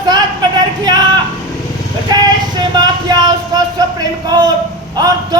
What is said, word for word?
सात मर्डर किया, मुकेश से मार किया उसको सुप्रीम कोर्ट और